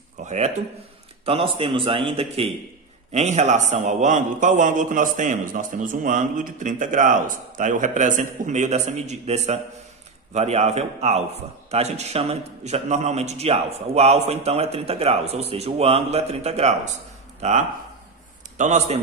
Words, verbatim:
correto? Então, nós temos ainda que, em relação ao ângulo, qual o ângulo que nós temos? Nós temos um ângulo de trinta graus, tá? Eu represento por meio dessa, medida, dessa variável alfa, tá? A gente chama já, normalmente de alfa. O alfa, então, é trinta graus, ou seja, o ângulo é trinta graus, tá? Então, nós temos